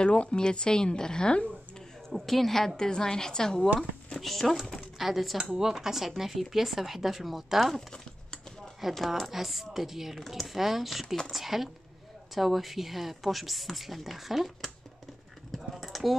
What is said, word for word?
مئتين درهم. وكاين هذا الديزاين حتى هو، شتو هذا حتى هو بقات عندنا فيه بياسه وحده في الموطارد. هذا ها السده ديالو كيفاش كيتحل، حتى هو فيه بوش بالسلسله لداخل.